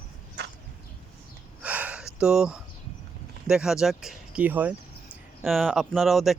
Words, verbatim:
তো দেখা যাক কি হয়। আপনারাও দেখ